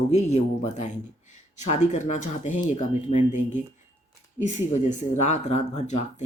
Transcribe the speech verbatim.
होगी ये वो बताएंगे, शादी करना चाहते हैं ये कमिटमेंट देंगे। इसी वजह से रात रात भर जागते